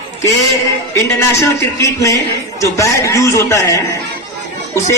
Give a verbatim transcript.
कि international cricket में जो बैट यूज होता है उसे